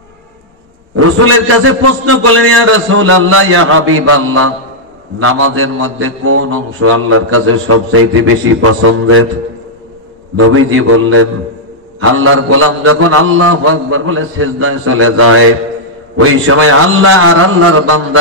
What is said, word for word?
রাসূলের কাছে প্রশ্ন করলেন, ইয়া রাসূলুল্লাহ, ইয়া হাবিবাল্লাহ, নামাজের মধ্যে কোন অংশ আল্লাহর কাছে সবচেয়ে বেশি পছন্দের? নবীজি বললেন, আল্লাহর গোলাম যখন আল্লাহু আকবার বলে সিজদায় চলে যায়, ওই সময় আল্লাহ আর আল্লাহর বান্দা